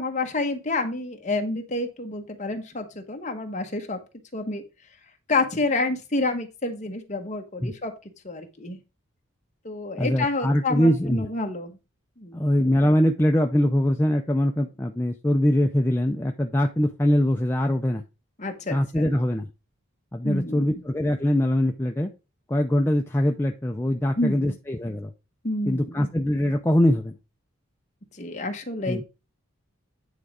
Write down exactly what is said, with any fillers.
আমার বাসায় এমনি আমি এমনিতে একটু বলতে পারেন সচেতন। আমার বাসায় সবকিছু আমি কাচের অ্যান্ড সিরামিক্স এর জিনিস ব্যবহার করি সবকিছু আরকি। তো আচ্ছা এটা হচ্ছে আরেকটা আমার জিনিস জন্য ভালো। হুম। ওই মেলামাইনের প্লেটেও আপনি লক্ষ্য করেছেন একটা মনে করেন আপনি চর্বি রেখে দিলেন। একটা দাগ কিন্তু ফাইনাল বসে যায় আর ওঠে না। আচ্ছা, কাঁচে আচ্ছা। যেটা হবে না। আপনি একটা হুম। চর্বির তরকারি রাখলেন মেলামাইনের প্লেটে। কয়েক ঘন্টা যদি থাকে প্লেটটার উপর ওই দাগটা হুম। কিন্তু স্থায়ী হয়ে গেল। হুম, কিন্তু হুম। কাঁচের প্লেটে এটা কখনোই হবে না। জি, আসলেই। হুম।